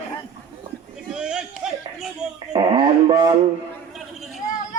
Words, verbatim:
handball